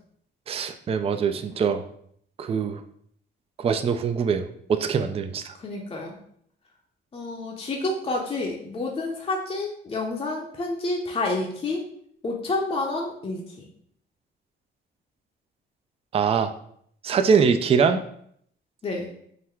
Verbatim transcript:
네 맞아요. 진짜 그 그 맛이 너무 궁금해요. 어떻게 만드는지 다. 그니까요. 어 지금까지 모든 사진, 영상, 편지 다 잃기, 오천만 원 잃기. 아 사진 잃기랑 네.